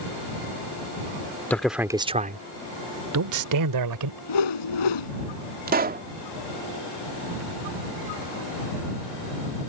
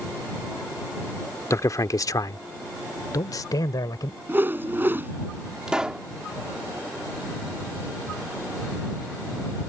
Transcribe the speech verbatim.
Doctor Frank is trying. Don't stand there like an...